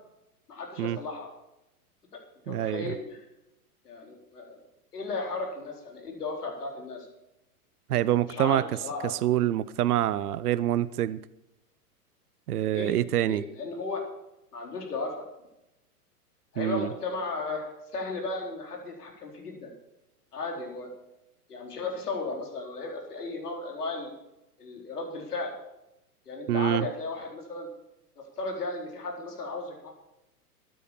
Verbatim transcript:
محدش مم. هيصلحها. انت أنت ايوه. متخيل؟ يعني ايه اللي هيحرك الناس؟ يعني ايه الدوافع بتاعت الناس؟ هيبقى مجتمع الشعب كس... بصراحه. كسول، مجتمع غير منتج. اه... ايه ليه؟ ليه؟ تاني؟ لان هو ما عندوش دوافع. هيبقى مم. مجتمع سهل بقى ان حد يتحكم فيه جدا، عادي. هو يعني مش هيبقى في ثوره مثلا، ولا هيبقى في اي نوع من انواع ال- ال- رد الفعل. يعني انت عادي مم. هتلاقي واحد مثلا، نفترض يعني ان في حد مثلا عاوز يكره